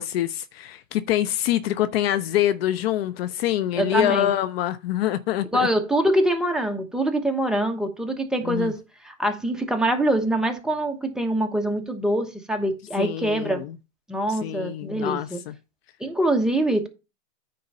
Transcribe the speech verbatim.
doces, que tem cítrico, tem azedo junto, assim, Eu ele também. ama. Igual eu, tudo que tem morango, tudo que tem morango, tudo que tem Uhum. coisas assim fica maravilhoso. Ainda mais quando que tem uma coisa muito doce, sabe? Aí quebra. Sim, Nossa, que sim, delícia. nossa. Inclusive,